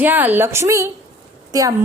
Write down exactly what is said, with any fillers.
જ્યાં લક્ષ્મી ત્યાં